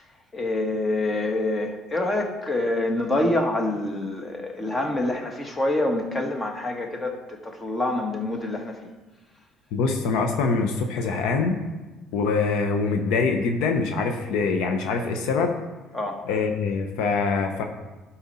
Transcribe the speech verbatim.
إيه إيه رأيك آه، نضيع ال- الهم اللي احنا فيه شوية ونتكلم عن حاجة كده تطلعنا من المود اللي احنا فيه. بص انا اصلا من الصبح زهقان و- ومتضايق جدا، مش عارف ليه، يعني مش عارف ايه السبب. اه. آه، ف...